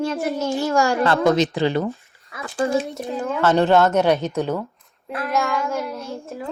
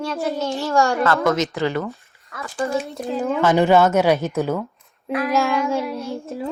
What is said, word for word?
అపవిత్రులు, అనురాగరహితులు,